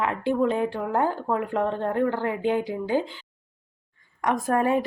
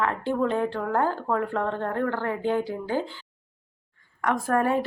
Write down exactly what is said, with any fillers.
അടിപൊളിയായിട്ടുള്ള കോളിഫ്ലവർ കറി ഇവിടെ റെഡി ആയിട്ടുണ്ട്. അവസാനമായിട്ട്